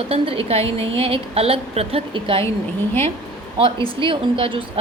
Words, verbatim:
स्वतंत्र इकाई नहीं है, एक अलग पृथक इकाई नहीं है और इसलिए उनका जो